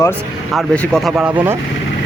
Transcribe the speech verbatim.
আর বেশি কথা বাড়াবো না।